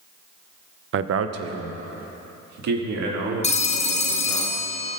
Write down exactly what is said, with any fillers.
I bowed to him. He gave me an olive.